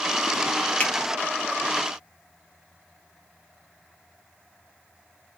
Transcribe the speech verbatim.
(no speech)